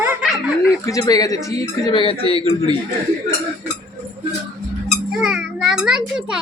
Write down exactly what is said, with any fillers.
খুঁজে পেয়ে গেছে, ঠিক খুঁজে পেয়ে গেছে গুড়গুড়ি।